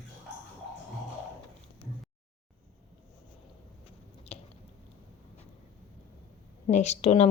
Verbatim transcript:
next ನಮ್ಮ